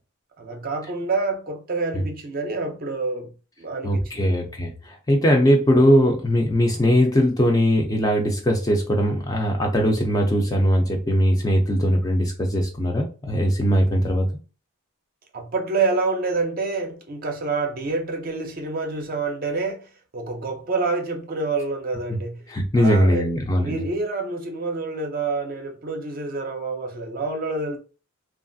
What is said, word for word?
అలా కాకుండా కొత్తగా అనిపించిందని అప్పుడు ఓకే. అనిపించింది. ఓకే. అయితే అండి ఇప్పుడు మీ మీ స్నేహితులతోని ఇలా డిస్కస్ చేసుకోవడం ఆహ్, 'అతడు' సినిమా చూసాను అని చెప్పి మీ స్నేహితులతోని ఎప్పుడైనా డిస్కస్ చేసుకున్నారా? ఈ సినిమా అయిపోయిన తర్వాత? అప్పట్లో ఎలా ఉండేదంటే ఇంకసల థియేటర్‌కెళ్ళి సినిమా చూసామంటేనే ఒక గొప్పలాగా చెప్పుకునేవాళ్ళం గదండీ. ఆ! నిజంగా. ఎ నిజంగా. అవునండి. "ఏరా నువ్వు సినిమా చూడలేదా? నేనెప్పుడో చూసేసారా బాబు అసలెలా ఉన్నాడో తెలుసా"